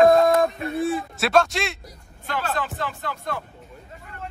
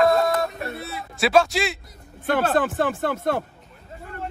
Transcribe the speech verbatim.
C'est parti. Simple, simple, simple, simple, simple.